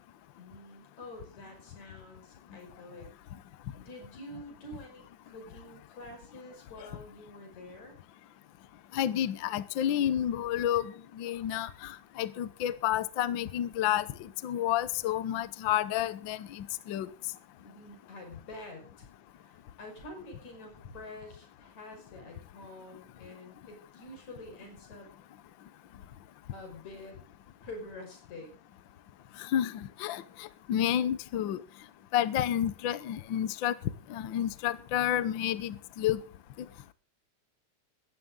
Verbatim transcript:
Oh, that sounds idyllic. Did you do any cooking classes while you were there? I did actually in Bologna. I took a pasta making class. It was so much harder than it looks. Mm, I bet. I tried making a fresh pasta at home and it usually ends up a bit rustic. Mine too, but the instru- instruct- uh, instructor made it look